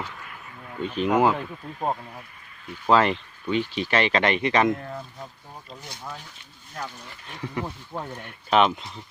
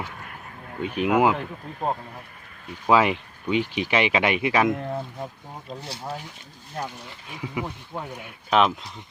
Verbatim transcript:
ปุ๋ยขี้งัวปุ๋ยฟอกนะครับขี้ควายปุ๋ยขี้ไก่กระไดคือกันครับก็เริ่มหายากเลยปุ๋ยขี้งัวขี้ควายกระไดครับ